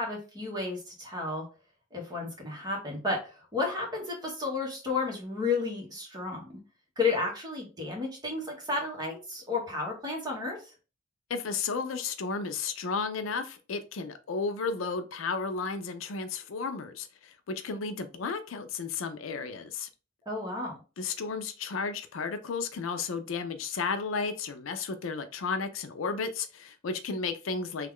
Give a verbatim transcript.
have a few ways to tell if one's going to happen. But what happens if a solar storm is really strong? Could it actually damage things like satellites or power plants on Earth? If a solar storm is strong enough, it can overload power lines and transformers, which can lead to blackouts in some areas. Oh, wow. The storm's charged particles can also damage satellites or mess with their electronics and orbits, which can make things like